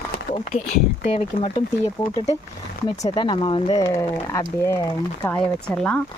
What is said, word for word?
Okay, தேவைக்கு மட்டும் டீயை போட்டுட்டு மிச்சத்தை நம்ம வந்து அப்படியே காய வச்சிடலாம்.